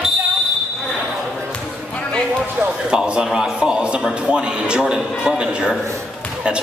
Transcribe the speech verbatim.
Fouls on Rock Falls, number twenty, Jordan Clevenger.